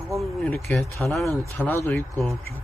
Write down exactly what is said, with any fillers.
조금 이렇게 산화는 산화도 있고 좀